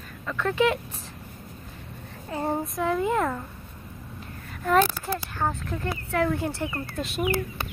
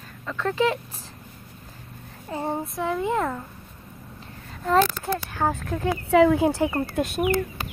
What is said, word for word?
a cricket. And so, yeah. I like to catch house crickets so we can take them fishing.